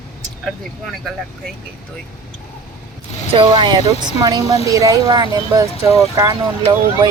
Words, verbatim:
અડધી પોણી કલાક થઈ ગઈ તોય જો અહીંયા રૂક્ષ્મણી મંદિર આવ્યા અને બસ જો કાનૂન લવું